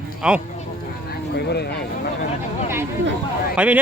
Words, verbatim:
เอาไปไม่ได้ไปไม่ได้